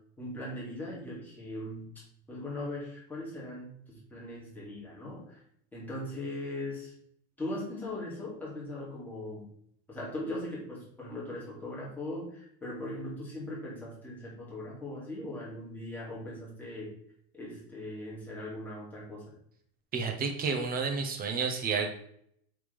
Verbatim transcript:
un plan de vida, yo dije, pues bueno, a ver, ¿cuáles serán tus planes de vida, no? Entonces, ¿tú has pensado en eso? ¿Has pensado como, o sea, tú, yo sé que, pues, por ejemplo, tú eres fotógrafo, pero, por ejemplo, ¿tú siempre pensaste en ser fotógrafo o así? ¿O algún día, o pensaste, este, en ser alguna otra cosa? Fíjate que uno de mis sueños y algo